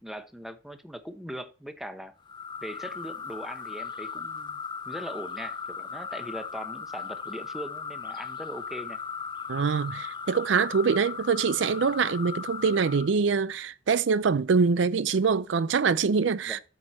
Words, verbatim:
là là nói chung là cũng được, với cả là về chất lượng đồ ăn thì em thấy cũng rất là ổn nha, kiểu là nó tại vì là toàn những sản vật của địa phương ấy, nên là ăn rất là ok nha. À, thế cũng khá là thú vị đấy. Thôi chị sẽ nốt lại mấy cái thông tin này để đi ờ, test nhân phẩm từng cái vị trí một. Còn chắc là chị nghĩ là Vâng.